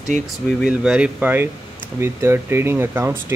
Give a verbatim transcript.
we will verify with the trading account